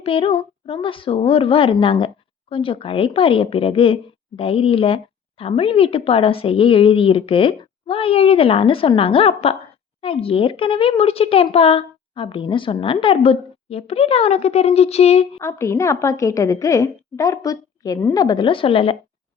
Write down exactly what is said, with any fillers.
பேரும் ரொம்ப சோர்வாக இருந்தாங்க. கொஞ்சம் களைப்பாறிய பிறகு டைரியில் தமிழ் வீட்டு பாடம் செய்ய எழுதியிருக்கு, வா எழுதலான்னு சொன்னாங்க அப்பா. நான் ஏற்கனவே முடிச்சிட்டேன்ப்பா அப்படின்னு சொன்னான் தர்புத். எப்படிடா உனக்கு தெரிஞ்சிச்சு அப்படின்னு அப்பா கேட்டதுக்கு தர்புத் எந்த பதிலும் சொல்லலை.